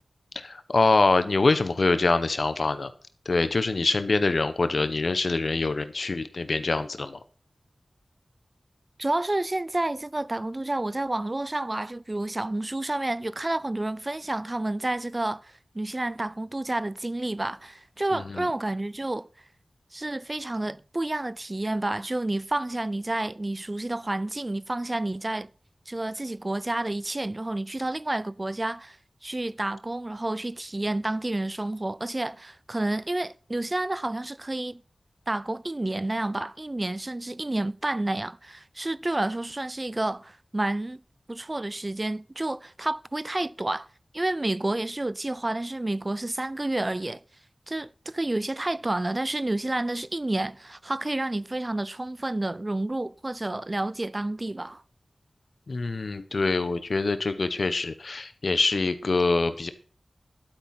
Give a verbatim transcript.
哦，你为什么会有这样的想法呢？对，就是你身边的人或者你认识的人有人去那边这样子了吗？主要是现在这个打工度假，我在网络上吧，就比如小红书上面有看到很多人分享他们在这个纽西兰打工度假的经历吧，就嗯哼。让我感觉就是非常的不一样的体验吧。就你放下你在你熟悉的环境，你放下你在这个自己国家的一切，然后你去到另外一个国家去打工，然后去体验当地人的生活，而且可能因为纽西兰的好像是可以打工一年那样吧，一年甚至一年半那样。是对我来说算是一个蛮不错的时间，就它不会太短，因为美国也是有计划，但是美国是三个月而已，这这个有些太短了。但是纽西兰的是一年，它可以让你非常的充分的融入或者了解当地吧。嗯，对，我觉得这个确实也是一个比较。